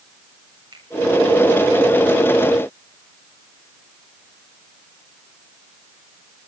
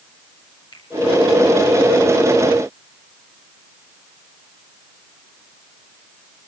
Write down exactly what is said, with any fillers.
(no speech)